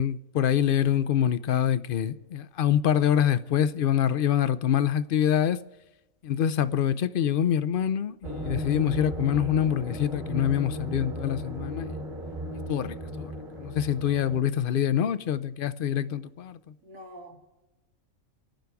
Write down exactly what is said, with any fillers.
por ahí leer un comunicado de que eh, a un par de horas después iban a, iban a retomar las actividades. Entonces aproveché que llegó mi hermano y decidimos ir a comernos una hamburguesita que no habíamos salido en toda la semana y, y estuvo rica, estuvo rica. No sé si tú ya volviste a salir de noche o te quedaste directo en tu cuarto. No,